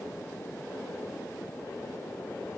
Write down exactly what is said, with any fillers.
(no speech)